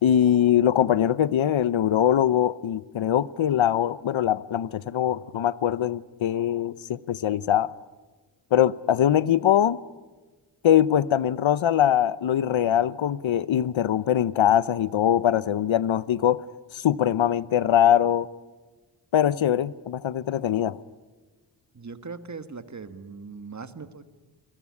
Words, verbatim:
Y los compañeros que tienen, el neurólogo, y creo que la, o- bueno, la, la muchacha no, no me acuerdo en qué se especializaba, pero hace un equipo que pues también roza la, lo irreal con que interrumpen en casas y todo para hacer un diagnóstico supremamente raro, pero es chévere, es bastante entretenida. Yo creo que es la que más me puede.